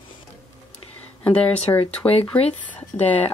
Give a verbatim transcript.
And there's her twig wreath, the